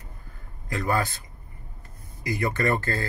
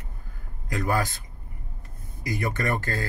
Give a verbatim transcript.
el vaso. Y yo creo que